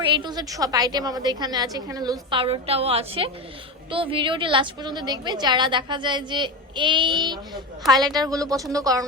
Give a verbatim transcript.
এই to Z সব item আমাদের এখানে আছে, এখানে লুজ পাউডারটাও আছে। তো ভিডিওটি লাস্ট পর্যন্ত দেখবে। যারা দেখা যায় যে এই হাইলাইটারগুলো পছন্দ করেন